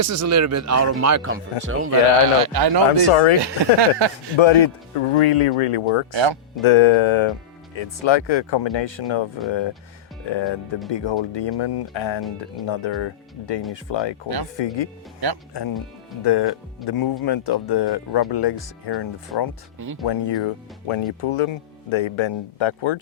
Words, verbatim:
This is a little bit out of my comfort zone. But yeah, I, I know. I, I know I'm this. sorry, but it really, really works. Yeah. The it's like a combination of uh, uh, the big hole demon and another Danish fly called yeah. Figgy. Yeah. And the the movement of the rubber legs here in the front, mm-hmm. when you when you pull them, they bend backwards.